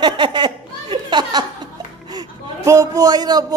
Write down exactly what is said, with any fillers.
Po po, ayun na po.